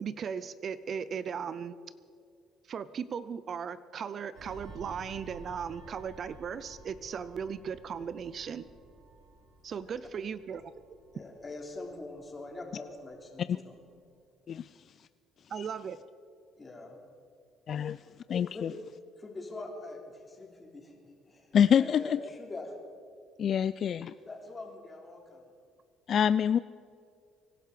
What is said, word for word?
because it, it, it um, for people who are color colorblind and um, color diverse, it's a really good combination. So good for you, girl. Yeah, simple, so I got complex. Yeah. I love it. Yeah. Yeah. Thank you. Yeah. Okay. I mean.